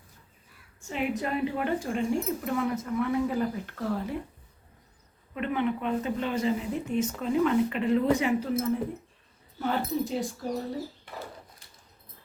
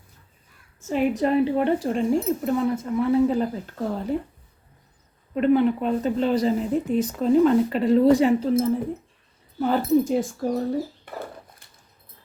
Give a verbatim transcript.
Side joint కూడా చూడండి ఇప్పుడు మనం సమానంగా ఇలా పెట్టుకోవాలి. ఇప్పుడు మన కొలత బ్లౌజ్ అనేది తీసుకొని మన ఇక్కడ లూజ్ ఎంత ఉందనేది మార్కింగ్ చేసుకోవాలి.